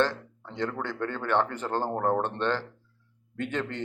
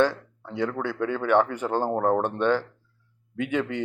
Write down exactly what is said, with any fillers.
அங்கே இருக்கக்கூடிய பெரிய பெரிய ஆஃபீஸர்லாம் உங்களை உடந்த பிஜேபி